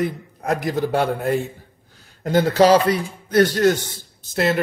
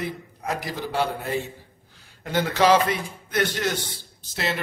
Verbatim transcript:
I'd give it about an eight. And then the coffee is just standard.